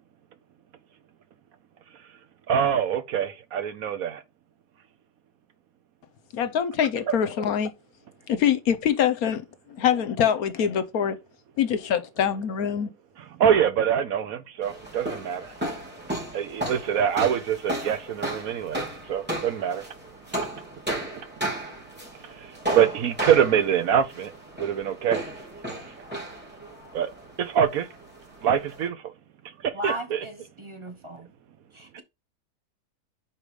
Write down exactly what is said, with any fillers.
Oh, okay. I didn't know that. Yeah, don't take it personally. If he if he doesn't hasn't dealt with you before, he just shuts down the room. Oh yeah, but I know him, so it doesn't matter. Hey, listen, I, I was just a guest in the room anyway, so it doesn't matter. But he could have made an announcement. Would have been okay. But it's all good. Life is beautiful. Life is beautiful.